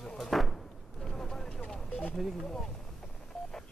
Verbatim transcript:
قد